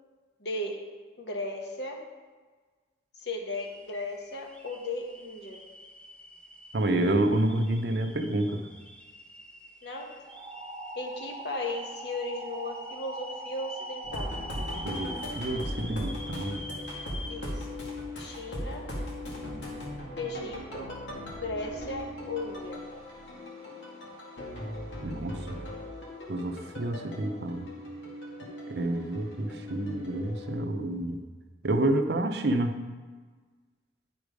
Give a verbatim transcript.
de Grécia, C de Grécia ou D Índia? Calma aí, eu, eu não consegui entender a pergunta. Não? Em que país se originou a filosofia ocidental? Filosofia ocidental. Isso. China, Egito, Grécia ou Índia? Nossa, filosofia ocidental. Egito, China, Grécia ou Índia? Eu vou juntar a China.